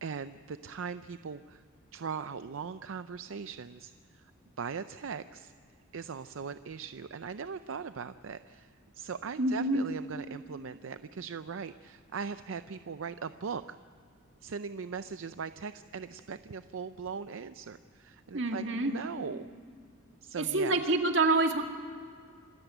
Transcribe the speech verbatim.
And the time people draw out long conversations via text is also an issue. And I never thought about that. So I mm-hmm. definitely am going to implement that, because you're right. I have had people write a book, sending me messages by text and expecting a full-blown answer. And it's mm-hmm. like, no. So, it seems yeah. like people don't always want